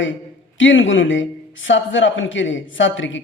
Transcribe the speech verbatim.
तीन गुणिले सात जर आपण केले, सात त्रिकी